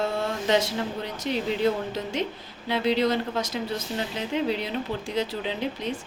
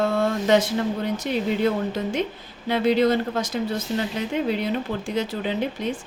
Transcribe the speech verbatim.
దర్శనం గురించి ఈ వీడియో ఉంటుంది. నా వీడియో కనుక ఫస్ట్ టైం చూస్తున్నట్లయితే వీడియోను పూర్తిగా చూడండి ప్లీజ్.